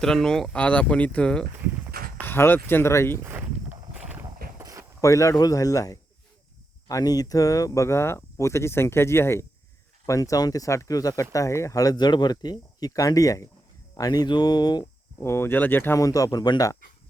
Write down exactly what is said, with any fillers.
मित्रांनो, आज आपण इथं हळद चंद्राई पहिला ढोल झालेला आहे आणि इथं बघा पोत्याची संख्या जी आहे पंचावन्न ते साठ किलोचा कट्टा आहे. हळद जड भरते, ही कांडी आहे आणि जो ज्याला जेठा म्हणतो आपण बंडा